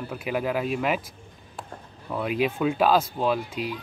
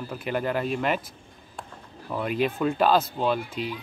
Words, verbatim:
पर खेला जा रहा है ये मैच। और ये फुल टॉस बॉल थी।